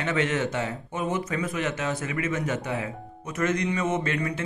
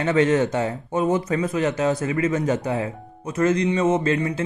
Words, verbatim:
China भेजा जाता है और बहुत फेमस हो जाता है, सेलिब्रिटी बन जाता है और थोड़े दिन में वो बैडमिंटन